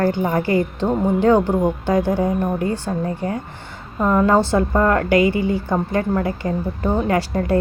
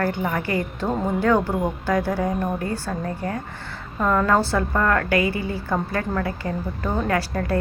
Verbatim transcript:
ಇಲ್ಲ ಹಾಗೆ ಇತ್ತು. ಮುಂದೆ ಒಬ್ಬರು ಹೋಗ್ತಾ ಇದ್ದಾರೆ ನೋಡಿ ಸಣ್ಣಗೆ. ನಾವು ಸ್ವಲ್ಪ ಡೈರಿಲಿ ಕಂಪ್ಲೇಂಟ್ ಮಾಡೋಕ್ಕೆ ಅಂದ್ಬಿಟ್ಟು ನ್ಯಾಷನಲ್ ಡೈರಿ